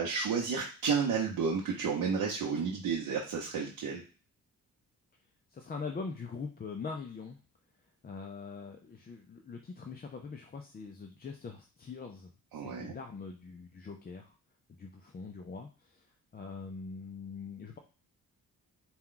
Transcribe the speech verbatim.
À choisir qu'un album que tu emmènerais sur une île déserte, ça serait lequel? Ça serait un album du groupe Marillion. Euh, je, le titre m'échappe un peu, mais je crois que c'est The Jester's Tears. C'est ouais. Les larmes du, du Joker, du bouffon, du roi. Euh, je pense.